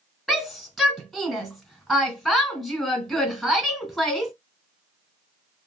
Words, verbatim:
Mister Penis, I found you a good hiding place.